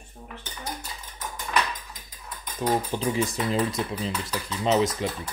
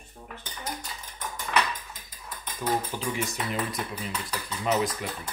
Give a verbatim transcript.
Tu po drugiej stronie ulicy powinien być taki mały sklepik.